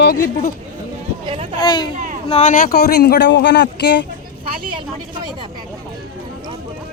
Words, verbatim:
ಹೋಗ್ಲಿ ಬಿಡು. ನಾನು ಯಾಕೆ ಅವ್ರ ಹಿಂದ್ಗಡೆ ಹೋಗೋಣ ಅದಕ್ಕೆ